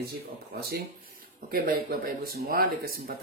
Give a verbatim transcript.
Approaching. Oke, baik Bapak Ibu semua, di kesempatan